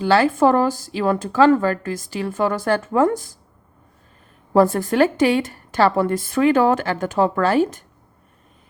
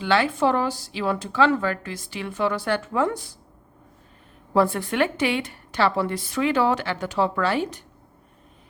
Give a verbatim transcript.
live photos you want to convert to still photos at once. Once you've selected, tap on this three dot at the top right.